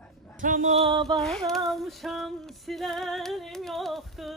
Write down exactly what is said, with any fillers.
Çama bağ almışam, silerim yoktur.